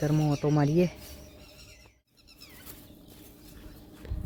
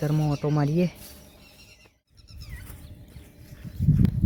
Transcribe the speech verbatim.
ખેતરમાં ઓટો મારીએ.